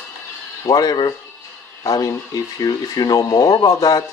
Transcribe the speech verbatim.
whatever. I mean, if you if you know more about that,